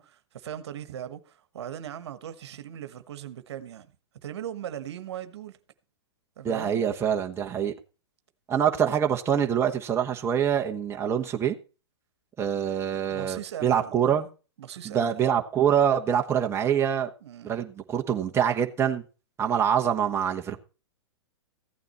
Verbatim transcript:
ففاهم طريقه لعبه. وبعدين يا عم هتروح تشتري من ليفركوزن بكام يعني؟ هترمي لهم ملاليم وهيدولك. ده دي كلام. حقيقة فعلا، دي حقيقة. انا اكتر حاجة بسطاني دلوقتي بصراحة شوية ان الونسو جه. آه بصيص قوي. بيلعب كورة. بصيص ده قوي. بيلعب كورة بيلعب كورة جماعية. مم. راجل كورته ممتعة جدا. عمل عظمة مع ليفركوزن.